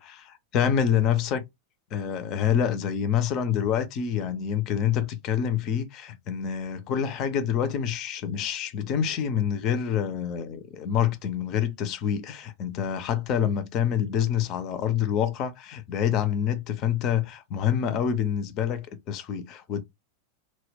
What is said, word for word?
تعمل لنفسك آه، هالة زي مثلا دلوقتي، يعني يمكن انت بتتكلم فيه ان كل حاجة دلوقتي مش مش بتمشي من غير آه، ماركتينج، من غير التسويق. انت حتى لما بتعمل بيزنس على ارض الواقع بعيد عن النت، فانت مهم قوي بالنسبة لك التسويق.